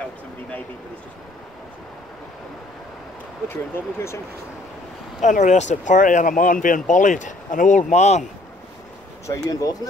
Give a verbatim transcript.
Help somebody maybe, but it's just... What's your involvement here, Sam? Interested party and a man being bullied, an old man. So are you involved in this?